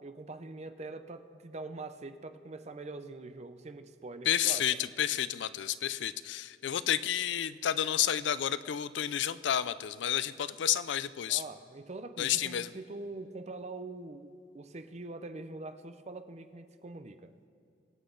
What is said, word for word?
Eu compartilho minha tela pra te dar um macete pra tu começar melhorzinho do jogo, sem muito spoiler. Perfeito, perfeito, Matheus, perfeito. Eu vou ter que tá dando uma saída agora porque eu tô indo jantar, Matheus, mas a gente pode conversar mais depois. Ah, então outra coisa, Steam mesmo. Se tu comprar lá o, o Sekiro, até mesmo o Dark Souls, fala comigo que a gente se comunica.